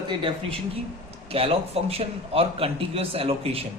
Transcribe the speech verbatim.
के डेफिनेशन की Kellogg function और कंटिग्यूअस एलोकेशन।